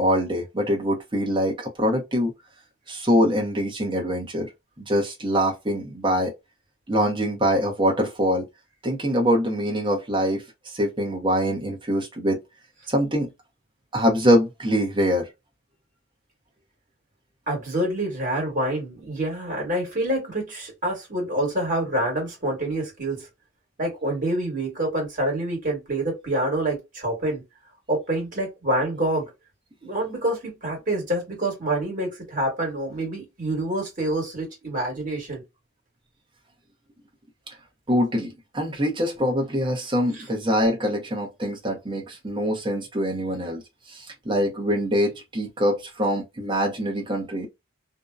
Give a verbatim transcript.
all day, but it would feel like a productive, soul enriching adventure. Just laughing by, lounging by a waterfall, thinking about the meaning of life, sipping wine infused with something absurdly rare. Absurdly rare wine. Yeah, and I feel like rich us would also have random spontaneous skills. Like one day we wake up and suddenly we can play the piano like Chopin or paint like Van Gogh. Not because we practice, just because money makes it happen, or maybe universe favors rich imagination. Totally. And Riches probably has some bizarre collection of things that makes no sense to anyone else, like vintage teacups from imaginary country,